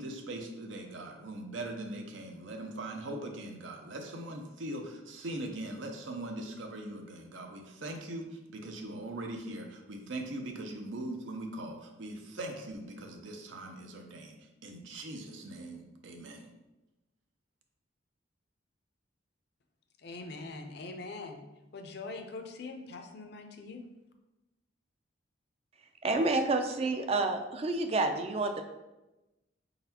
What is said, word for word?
this space today, God, room better than they came. Let them find hope again, God. Let someone feel seen again. Let someone discover you again, God. We thank you because you are already here. We thank you because you moved when we call. We thank you because this time is ordained. In Jesus' name, amen. Amen. Amen. Well, Joy and Coach C, passing the mic to you. Amen, Coach C. Uh, who you got? Do you want the